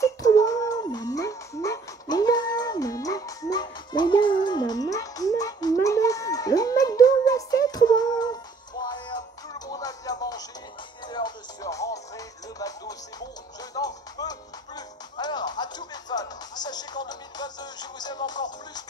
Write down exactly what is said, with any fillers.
Le McDo, c'est trop bon. Tout le monde a bien mangé. Il est l'heure de se rentrer. Le McDo, c'est bon. Je n'en peux plus. Alors, à tous mes fans, sachez qu'en deux mille vingt-deux, je vous aime encore plus que